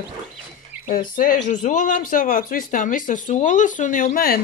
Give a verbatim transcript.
sēžu uz olām, savāc vis tām visas olas un jau mēne